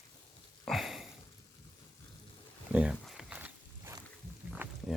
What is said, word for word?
เนี่ย